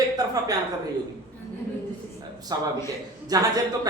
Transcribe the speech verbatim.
एक तरफा प्यार कर रही होगी, स्वाभाविक है। जहां जब तो